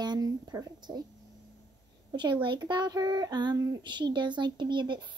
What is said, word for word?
and perfectly. Which I like about her. Um, she does like to be a bit